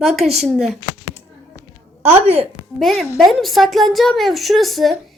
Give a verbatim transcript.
Bakın şimdi. Abi benim, benim saklanacağım ev şurası.